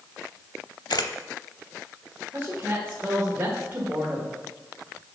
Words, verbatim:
Pussycat spells death to boredom.